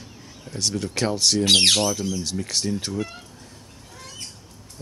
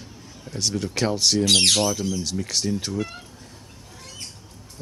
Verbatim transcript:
There's a bit of calcium and vitamins mixed into it.